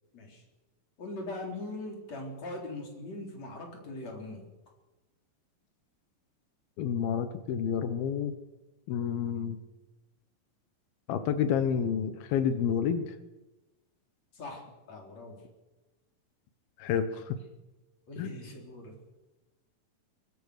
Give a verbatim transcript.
ماشي، قول لي بقى مين كان قائد المسلمين في معركة اليرموك؟ معركة اليرموك. مم، أعتقد يعني خالد بن الوليد. صح، لا برافو. حلو. ماشي دورك.